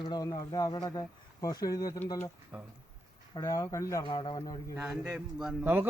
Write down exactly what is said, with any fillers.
ഇവിടെ വന്ന് അവിടെ അവിടെ പോസ്റ്റ് എഴുതി വെച്ചിട്ടുണ്ടല്ലോ. അവിടെ ആ കണ്ടില്ലായിരുന്നു അവിടെ വന്ന നമുക്ക്